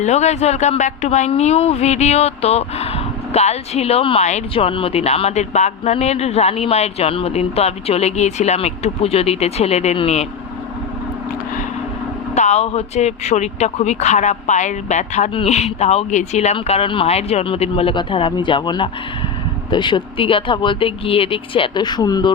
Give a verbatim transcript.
Hello guys welcome back to my new video. তো কাল ছিল মায়ের জন্মদিন, আমাদের বাগনানের রানী মায়ের জন্মদিন। তো আমি চলে গিয়েছিলাম একটু পুজো দিতে ছেলেদের নিয়ে। তাও হচ্ছে শরীরটা খুবই খারাপ, পায়ের ব্যথা নিয়ে তাও গেছিলাম, কারণ মায়ের জন্মদিন বলে কথা আর আমি যাব না। তো সত্যি কথা বলতে গিয়ে দেখছি এত সুন্দর